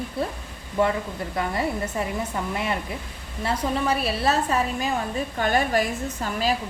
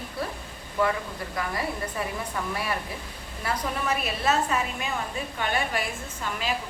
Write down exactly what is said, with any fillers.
Border கொடுத்துருக்காங்க. இந்த சாரீமே செம்மையாக இருக்குது. நான் சொன்ன மாதிரி எல்லா சாரியுமே வந்து கலர் வைஸு செம்மையாக